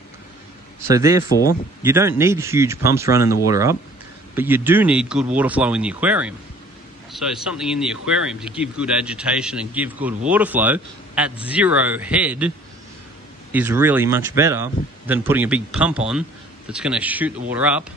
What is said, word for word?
So therefore, you don't need huge pumps running the water up, but you do need good water flow in the aquarium. So something in the aquarium to give good agitation and give good water flow at zero head is really much better than putting a big pump on that's going to shoot the water up